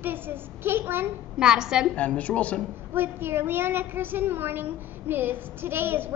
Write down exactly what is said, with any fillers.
This is Caitlin, Madison, and Mister Wilson with your Leo Nickerson Morning News. Today is